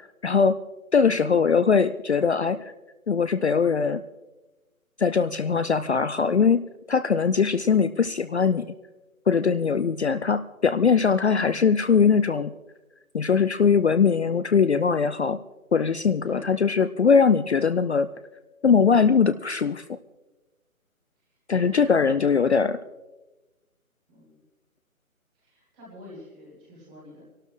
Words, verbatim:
然后这个时候我又会觉得，哎，如果是北欧人，在这种情况下反而好，因为他可能即使心里不喜欢你，或者对你有意见，他表面上他还是出于那种，你说是出于文明、出于礼貌也好，或者是性格，他就是不会让你觉得那么那么外露的不舒服。但是这边人就有点儿，他不会去去说你的。